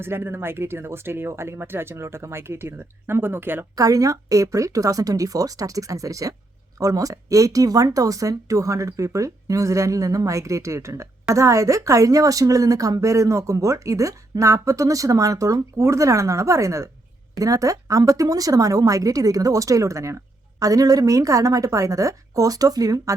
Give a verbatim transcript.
ന്യൂസിലാൻഡിൽ നിന്ന് മൈഗ്രേറ്റ് ചെയ്യുന്നത് ഓസ്ട്രേലിയയോ അല്ലെങ്കിൽ മറ്റു രാജ്യങ്ങളിലോട്ടൊക്കെ മൈഗ്രേറ്റ് ചെയ്യുന്നത് നമുക്കൊന്ന് നോക്കിയാലോ. കഴിഞ്ഞ April two thousand twenty four statistics അനുസരിച്ച് almost eighty one thousand two hundred people ന്യൂസിലാൻഡിൽ നിന്ന് മൈഗ്രേറ്റ് ചെയ്തിട്ടുണ്ട്. അതായത് കഴിഞ്ഞ വർഷങ്ങളിൽ നിന്ന് കമ്പയർ ചെയ്ത് നോക്കുമ്പോൾ ഇത് നാൽപ്പത്തൊന്ന് ശതമാനത്തോളം കൂടുതലാണെന്നാണ് പറയുന്നത്. ഇതിനകത്ത് അമ്പത്തിമൂന്ന് ശതമാനവും മൈഗ്രേറ്റ് ചെയ്തിരിക്കുന്നത് ഓസ്ട്രേലിയയിലോട്ട് തന്നെയാണ്. അതിനുള്ളൊരു മെയിൻ കാരണമായിട്ട് പറയുന്നത് കോസ്റ്റ് ഓഫ് ലിവിംഗ്